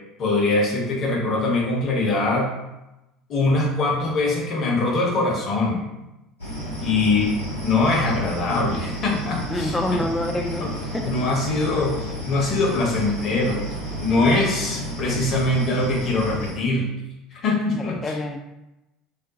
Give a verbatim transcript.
Podría decirte que recuerdo también con claridad unas cuantas veces que me han roto el corazón y no es agradable. No, no, no es, no. No ha sido, no ha sido placentero. No es precisamente lo que quiero repetir.